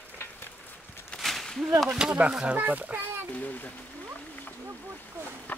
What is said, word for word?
बाख्राहरू कता